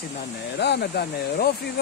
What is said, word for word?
με τα νερά, με τα νερόφιδα.